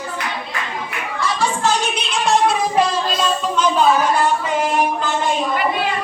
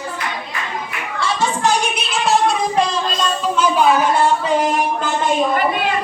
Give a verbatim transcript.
Tapos pag hindi niya po grupo, wala pong ano, wala pong tatayo.